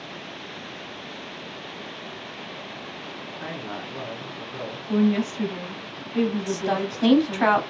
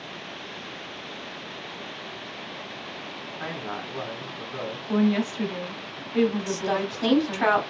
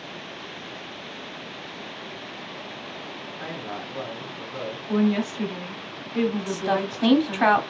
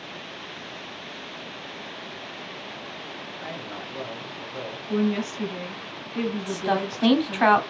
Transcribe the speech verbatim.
Born yesterday, it was a claimed trout